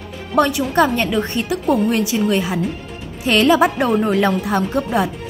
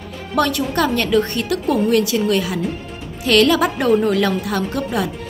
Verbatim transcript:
Bọn chúng cảm nhận được khí tức của Nguyên trên người hắn, thế là bắt đầu nổi lòng tham cướp đoạt,